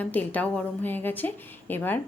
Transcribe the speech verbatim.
তেলটাও গরম হয়ে গেছে। এবার